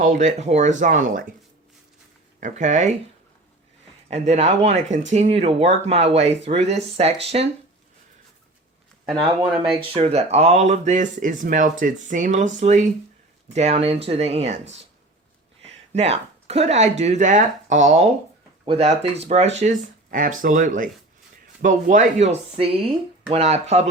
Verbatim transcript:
hold it horizontally. Okay? And then I want to continue to work my way through this section. And I want to make sure that all of this is melted seamlessly down into the ends. Now, could I do that all without these brushes? Absolutely. But what you'll see when I publish